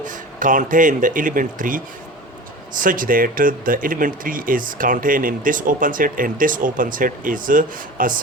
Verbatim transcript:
contain the element three, such that the element three is contained in this open set, and this open set is uh, a